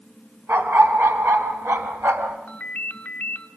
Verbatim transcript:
(no speech)